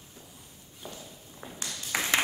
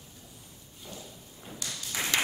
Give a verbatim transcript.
(no speech)